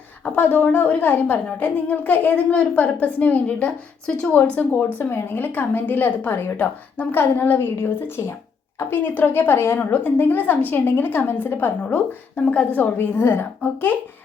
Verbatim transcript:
അപ്പോൾ അതുകൊണ്ട് ഒരു കാര്യം പറഞ്ഞോട്ടെ, നിങ്ങൾക്ക് ഏതെങ്കിലും ഒരു പർപ്പസിന് വേണ്ടിയിട്ട് സ്വിച്ച് വേർഡ്സും കോഡ്സും വേണമെങ്കിൽ കമൻറ്റിൽ അത് പറയൂ കേട്ടോ, നമുക്ക് അതിനുള്ള വീഡിയോസ് ചെയ്യാം. അപ്പോൾ ഇനി ഇത്രയൊക്കെ പറയാനുള്ളൂ. എന്തെങ്കിലും സംശയം ഉണ്ടെങ്കിൽ കമൻസിൽ പറഞ്ഞോളൂ, നമുക്കത് സോൾവ് ചെയ്ത് തരാം. ഓക്കെ.